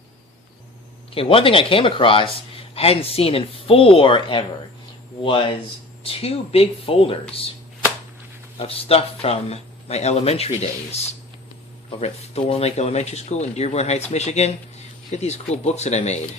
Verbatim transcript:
Okay, one thing I came across I hadn't seen in forever was two big folders of stuff from my elementary days over at Thorn Lake Elementary School in Dearborn Heights, Michigan. Look at these cool books that I made.